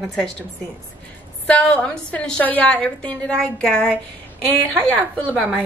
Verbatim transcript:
I haven't touched them since. So I'm just gonna show y'all everything that I got and how y'all feel about my